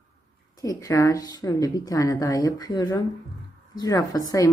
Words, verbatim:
Tekrar şöyle bir tane daha yapıyorum. Zürafa sayım